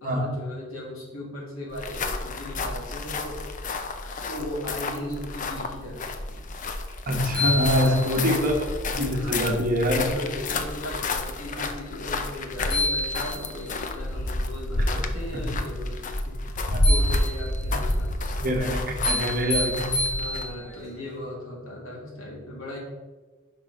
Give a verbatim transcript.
हाँ, हाँ। जो है जब उसके ऊपर से वायरस उनकी निकालते हैं तो वो आईडीज़ उनकी लीक कर देते हैं। अच्छा, हाँ, स्पोर्टिंग तो चीज़ें हो जाती है यार। तो मतलब छोटी छोटी चीज़ों को जारी करना और इस तरह हम रोज बनाते हैं या फिर छोड़ देते जाते हैं इंसान। फिर अकेले जाके हाँ, तो ये बहुत होता था उस टाइम पे बड़ा ही